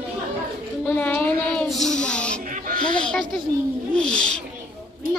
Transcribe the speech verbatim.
Una N y una E. No saltaste ninguna.